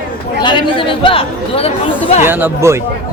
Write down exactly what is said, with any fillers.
ছিয়ানব্বই